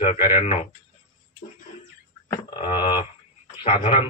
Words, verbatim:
सहकाऱ्यांनो, साधारण